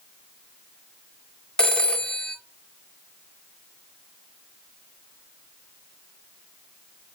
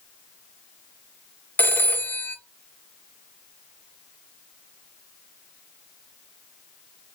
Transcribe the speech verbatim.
(no speech)